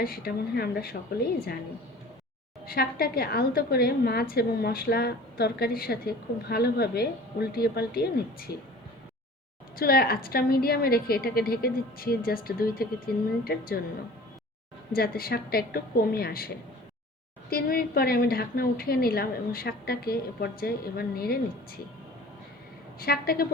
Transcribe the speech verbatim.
সেটা মনে হয় আমরা সকলেই জানি। শাকটাকে আলতো করে মাছ এবং মশলা তরকারির সাথে খুব ভালোভাবে উল্টিয়ে পাল্টিয়ে নিচ্ছি। চুলার আঁচটা মিডিয়ামে রেখে এটাকে ঢেকে দিচ্ছি জাস্ট দুই থেকে তিন মিনিটের জন্য, যাতে শাকটা একটু কমে আসে। তিন মিনিট পরে আমি ঢাকনা উঠিয়ে নিলাম এবং শাকটাকে এ পর্যায়ে এবার নেড়ে নিচ্ছি। শাকটাকে